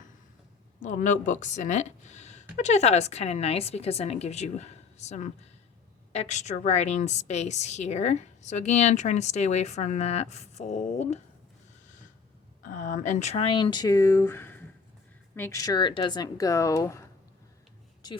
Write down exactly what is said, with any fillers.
little notebooks in it, which I thought was kind of nice because then it gives you some extra writing space here. So again, trying to stay away from that fold, um, and trying to make sure it doesn't go too